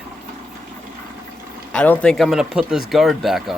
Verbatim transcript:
I don't think I'm going to put this guard back on.